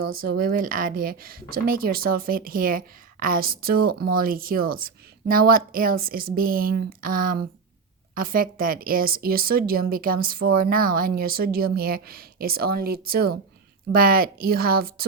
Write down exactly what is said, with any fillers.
So we will add here to make your sulfate here as two molecules. Now what else is being um, affected is your sodium becomes four now, and your sodium here is only two, but you have two